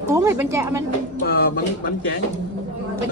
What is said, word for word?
Uống thì bánh tráng mình. Bánh bánh tráng.